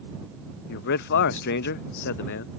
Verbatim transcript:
"You're Britt Farr, stranger," said the man.